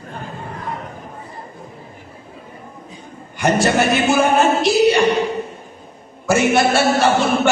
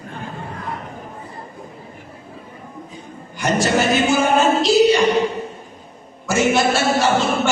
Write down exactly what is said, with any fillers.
Hanca di bulanan iya peringatan tahun